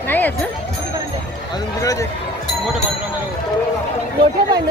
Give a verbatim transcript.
नाही अजून अजून मोठे पांढरा